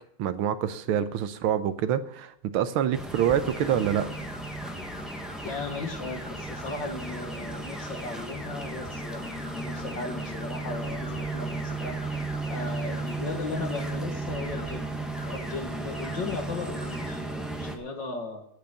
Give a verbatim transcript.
مجموعة قصصية لقصص رعب وكده. انت اصلا ليك في الروايات وكده ولا لا؟ لا ماليش قوي، بس صراحة اللي نفسي أتعلمها، بس يعني نفسي أتعلم الصراحة وأنزل أتمرس كده. آه، الرياضة اللي أنا بمارسها هي الجيم. الجيم الجيم يعتبر مش رياضة